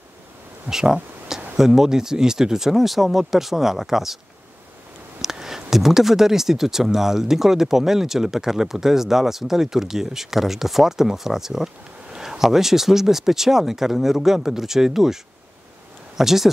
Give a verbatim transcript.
Așa? În mod instituțional sau în mod personal, acasă. Din punct de vedere instituțional, dincolo de pomelnicele pe care le puteți da la Sfânta Liturghie și care ajută foarte mult, fraților, avem și slujbe speciale în care ne rugăm pentru cei duși. Aceste